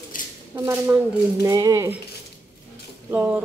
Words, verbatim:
kamar mandine loro